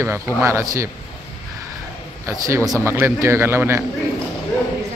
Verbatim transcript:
แบบครูมาอาชีพอาชีพกับสมัครเล่นเจอกันแล้ววันนี้